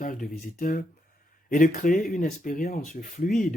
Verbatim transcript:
de visiteurs et de créer une expérience fluide